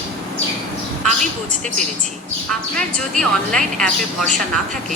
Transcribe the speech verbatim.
আমি বুঝতে পেরেছি। আপনার যদি অনলাইন অ্যাপে ভরসা না থাকে